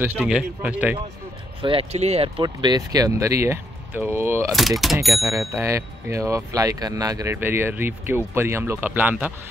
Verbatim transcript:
Interesting है first time. So actually airport base के अंदर ही है, तो अभी देखते हैं कैसा रहता है फ्लाई करना। ग्रेट बैरियर रीफ के ऊपर ही हम लोग का प्लान था,